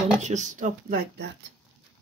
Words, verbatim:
Don't you stop like that.